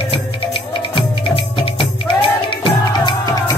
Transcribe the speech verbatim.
(no speech)